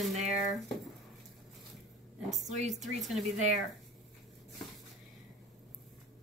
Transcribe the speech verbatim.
in there, and three, three is going to be there.